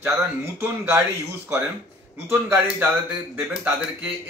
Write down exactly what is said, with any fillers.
যারা নতুন গাড়ি ইউজ করেন, নতুন গাড়ি যাদের দেবেন তাদেরকে